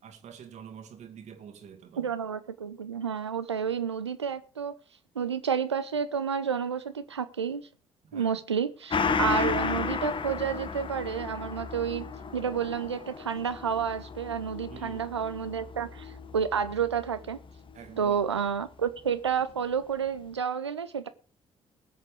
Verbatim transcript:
আশপাশের জনবসতির দিকে পৌঁছে যেতে পারে। জনবসতির দিকে, হ্যাঁ ওটাই, ওই নদীতে এক তো নদীর চারিপাশে তোমার জনবসতি থাকেই হ্যাঁ মোস্টলি। আর নদীটা খোঁজা যেতে পারে আমার মতে ওই, যেটা বললাম যে একটা ঠান্ডা হাওয়া আসবে, আর নদীর হুম, ঠান্ডা হাওয়ার মধ্যে একটা ওই আর্দ্রতা থাকে। তো একদম। আহ তো সেটা ফলো করে যাওয়া গেলে সেটা